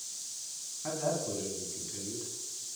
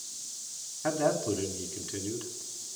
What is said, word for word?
Have that pudding, he continued.